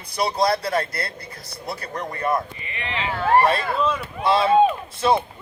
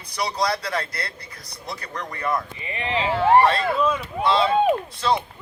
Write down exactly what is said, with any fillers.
I'm so glad that I did because look at where we are. Yeah. Right? Um, so